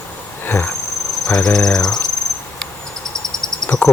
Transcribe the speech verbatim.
ไปแล้ว